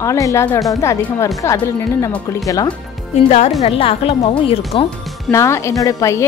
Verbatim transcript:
ஆழம் இல்லாத இடம் வந்து அதிகமாக இருக்குது, அதில் நின்று நம்ம குளிக்கலாம். இந்த ஆறு நல்ல அகலமாகவும் இருக்கும். நான் என்னுடைய பையன்